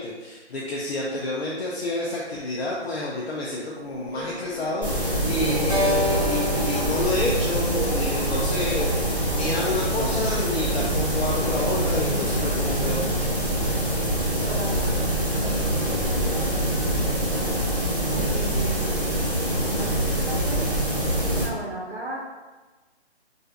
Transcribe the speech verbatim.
De que si anteriormente hacía esa actividad, pues ahorita me siento como más estresado y, y, y no lo he hecho. Y entonces ni hago una cosa ni tampoco hago la otra, y entonces me pongo peor.